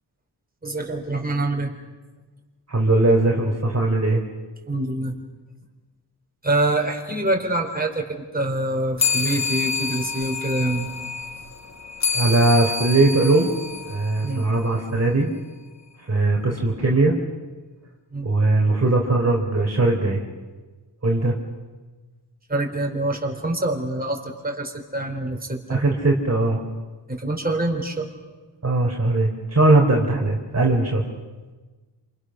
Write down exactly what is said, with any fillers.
ازيك يا عبد الرحمن عامل ايه؟ الحمد لله. ازيك يا مصطفى؟ عامل ايه؟ الحمد لله. آه، احكي لي بقى كده عن حياتك انت في كلية ايه بتدرس ايه وكده يعني. انا في كلية علوم، آه، سنة مم. رابعة السنة دي، في قسم الكيمياء، مم. والمفروض اتخرج الشهر الجاي. وانت؟ الشهر الجاي اللي هو شهر خمسة ولا قصدك في آخر ستة يعني ولا في ستة؟ اخر ستة، اه. يعني كمان شهرين من الشهر. اه، شهرين، شهر هبدأ امتحانات، اقل من شهر.